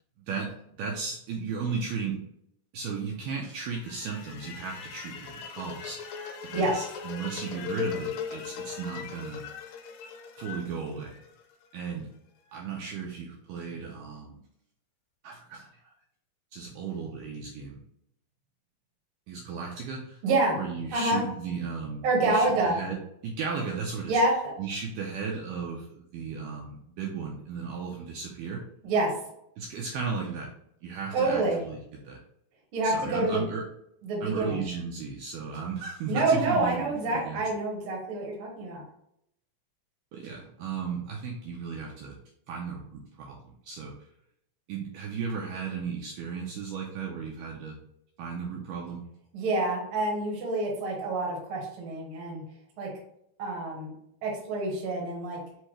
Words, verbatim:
That that's you're only treating so you can't treat the symptoms, you have to treat the cause. Because Yes. unless you get rid of it, it's it's not gonna fully go away. And I'm not sure if you've played um I forgot the name of it. It's this old old eighties game. It's Galactica, Yeah. where you shoot Uh-huh. the um Or you shoot the Galaga. head. Galaga, that's what it is. Yep. You shoot the head of the um big one and then all of them disappear. Yes. It's it's kinda like that. You have to Totally. actively get that. You have to Sorry, go I'm to I'm the ear the I'm early beginning. Gen Z, so I'm not No, too no, I familiar know with video exact I games. know exactly what you're talking about. But yeah, um, I think you really have to find the root problem. So, it, have you ever had any experiences like that where you've had to find the root problem? Yeah, and usually it's like a lot of questioning and like um exploration and like